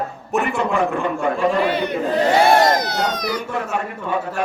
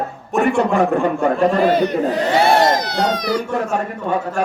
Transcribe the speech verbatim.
পরিকল্পনা গ্রহণ করে, কথা বলে ঠিক কিনা? যারা ফেল করে তারা কিন্তু হক